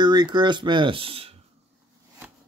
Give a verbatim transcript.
Merry Christmas.